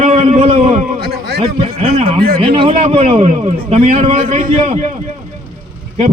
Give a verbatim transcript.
બોલાવો એને ઓલા બોલાવો તમે યાર વાળા કહી દો